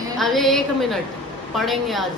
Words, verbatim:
अभी एक मिनट पढ़ेंगे आज।